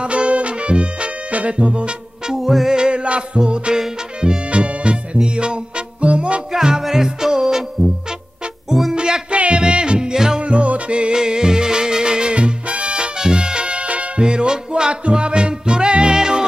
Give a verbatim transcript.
Que de todos fue el azote, no se dio como cabresto un día que vendiera un lote. Pero cuatro aventureros